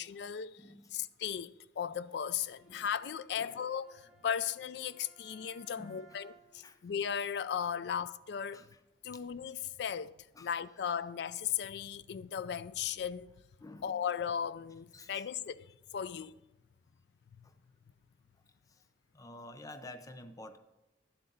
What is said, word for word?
emotional state of the person. Have you ever personally experienced a moment where uh, laughter truly felt like a necessary intervention or um, medicine for you? Uh, yeah, that's an important.